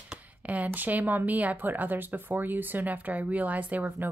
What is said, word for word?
And shame on me, I put others before you soon after I realized they were of no